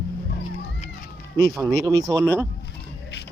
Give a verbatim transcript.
นี่ฝั่งนี้ก็มีโซนนึง